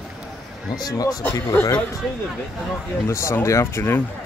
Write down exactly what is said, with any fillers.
Lots and lots of people about on this Sunday afternoon.